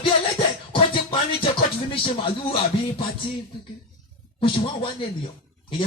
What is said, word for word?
bí ẹlẹ́dẹ̀ kọ́ ti parí jẹ kọ́ ti fi mí ṣe màlúù àbí pati oṣù wọn wà ní ènìyàn.